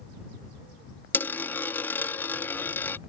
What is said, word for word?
(no speech)